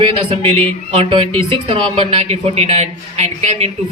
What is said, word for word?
with assembly on twenty-sixth November nineteen forty-nine and came into